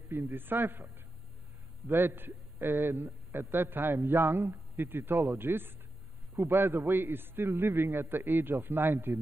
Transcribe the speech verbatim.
been deciphered that an, at that time, young Hittitologist, who, by the way, is still living at the age of nineteen,